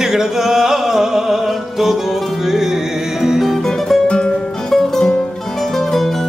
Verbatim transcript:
Degradar todo fe